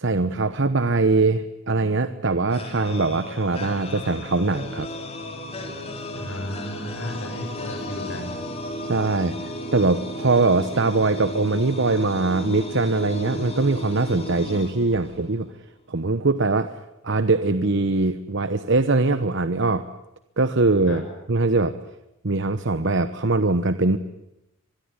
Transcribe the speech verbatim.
ใส่รองเท้าผ้าใบอะไรเงี้ยแต่ว่าทางแบบว่าทางลาด้าจะใส่รองเท้าหนังครับอ่าจะให้คนละฟิลกันใช่แต่แบบพอแบบว่า Starboy กับ Omani Boy มา mix กันอะไรเงี้ยมันก็มีความน่าสนใจใช่ไหมพี่อย่างผมที่ผมเพิ่งพูดไปว่า R The เอ บี วาย เอส เอส อะไรเงี้ยผมอ่านไม่ออกก็คือค่อนข้างจะแบบมีทั้งสองแบบเข้ามารวมกันเป็น